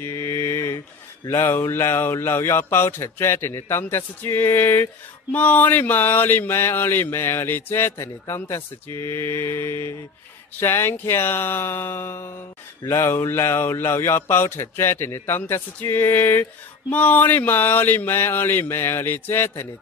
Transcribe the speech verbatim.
lâu lâu lâu yo bao thật trẻ thì tâm ta sự chứ moli moli mẹ oli mẹ oli trẻ thì tâm ta sự chứ sáng theo lâu lâu lâu yo bao thật trẻ thì tâm ta sự chứ moli moli mẹ oli mẹ oli trẻ thì